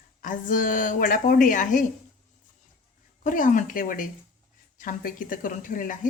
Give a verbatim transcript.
आज वडापाव डे आहे. करूया म्हटले वडे, छानपैकी तर करून ठेवलेलं आहे.